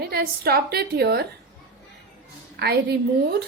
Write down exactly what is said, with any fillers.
I stopped it here. I removed